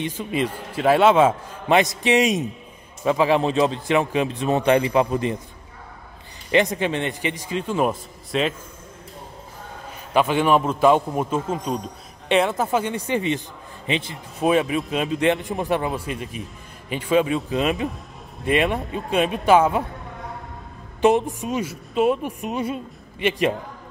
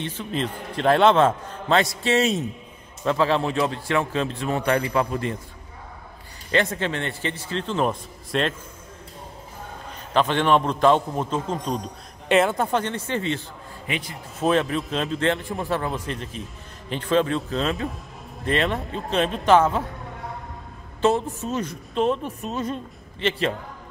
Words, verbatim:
Isso mesmo, tirar e lavar. Mas quem vai pagar a mão de obra de tirar um câmbio, desmontar e limpar por dentro? Essa caminhonete aqui é de inscrito nosso, certo? Tá fazendo uma brutal com motor, com tudo. Ela tá fazendo esse serviço. A gente foi abrir o câmbio dela, deixa eu mostrar pra vocês aqui. A gente foi abrir o câmbio dela e o câmbio tava todo sujo, todo sujo. E aqui, ó,